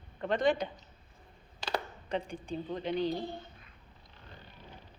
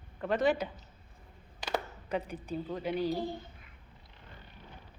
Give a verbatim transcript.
Qabatu edda akkatti ittiin fuudhaniini